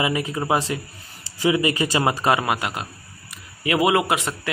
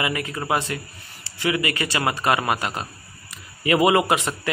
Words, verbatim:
रहने की कृपा से। फिर देखिए चमत्कार माता का, ये वो लोग कर सकते हैं